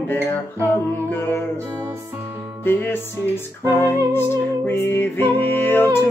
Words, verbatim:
their hunger. This is Christ revealed to